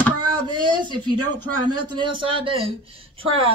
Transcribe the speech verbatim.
try this. If you don't try nothing else I do, try